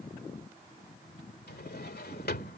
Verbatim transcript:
(no speech)